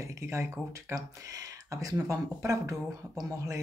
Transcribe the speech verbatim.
Ikigai koučka, aby jsme vám opravdu pomohli